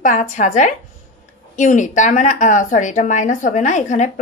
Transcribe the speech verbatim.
পাঁচ হাজার ইউনিট, তার মানে সরি এটা মাইনাস হবে না, এখানে